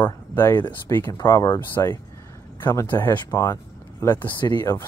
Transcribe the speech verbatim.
They that speak in Proverbs say, come into Heshbon, let the city of